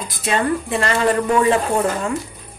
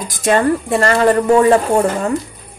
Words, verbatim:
இதை நாங்கள் ஒரு பவுலில் போடுவோம்.